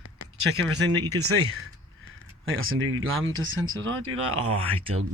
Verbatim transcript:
check everything that you can see. I think that's a new lambda sensor. Did I do that? Oh, I don't